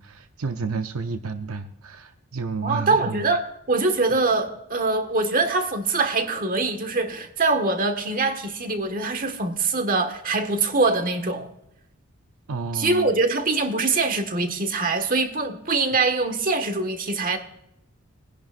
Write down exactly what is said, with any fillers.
就只能说一般般。就哦，但我觉嗯得，我就觉得，呃，我觉得他讽刺的还可以，就是在我的评价体系里，我觉得他是讽刺的还不错的那种。因为我哦觉得它毕竟不是现实主义题材，所以不不应该用现实主义题材